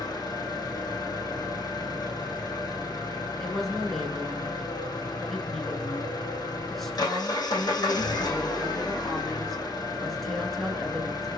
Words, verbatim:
There was no label on it, but it needed one. The strong, penetrating feel of the little almonds was telltale evidence